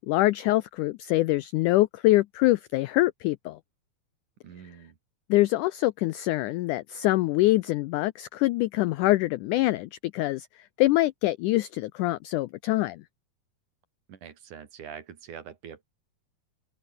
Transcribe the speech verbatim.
Large health groups say there's no clear proof they hurt people. Mm. There's also concern that some weeds and bugs could become harder to manage because they might get used to the crops over time. Makes sense. Yeah, I could see how that'd be a